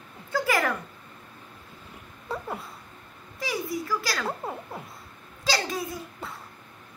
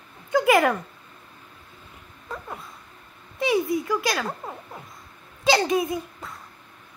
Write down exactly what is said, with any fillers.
Go get him. Oh. Daisy, go get him. Get him, Daisy.